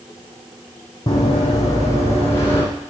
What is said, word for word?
(no speech)